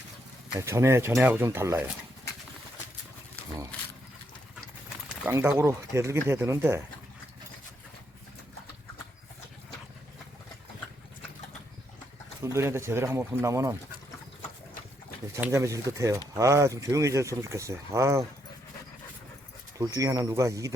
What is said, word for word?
전에 전에하고 좀 달라요. 어. 깡닭으로 대들긴 대드는데 순돌이한테 제대로 한번 혼나면은 잠잠해질 듯해요. 아, 좀 조용해졌으면 좋겠어요. 아, 둘 중에 하나 누가 이기든